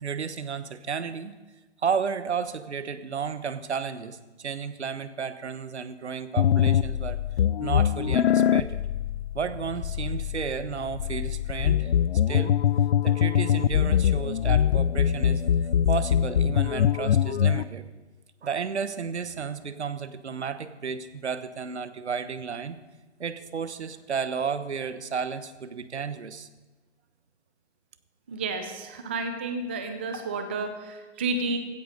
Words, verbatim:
reducing uncertainty. However, it also created long term challenges. Changing climate patterns and growing populations were not fully anticipated. What once seemed fair now feels strained. Still, the treaty's endurance shows that cooperation is possible even when trust is limited. The Indus, in this sense, becomes a diplomatic bridge rather than a dividing line. It forces dialogue where silence would be dangerous. Yes, I think the Indus Water Treaty